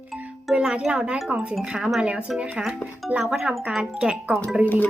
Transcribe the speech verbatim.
เวลาที่เราได้กล่องสินค้ามาแล้วใช่ไหมคะเราก็ทำการแกะกล่องรีวิว